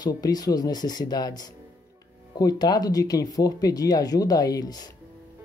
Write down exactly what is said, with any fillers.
suprir suas necessidades. Coitado de quem for pedir ajuda a eles.